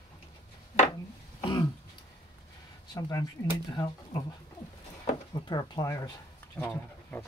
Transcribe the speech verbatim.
Um, sometimes you need the help of a pair of pliers just oh, to okay.